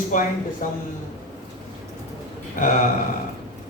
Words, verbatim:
point some uh,